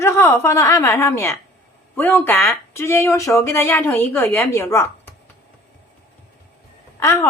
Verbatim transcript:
之后放到案板上面，不用擀，直接用手给它压成一个圆饼状。按好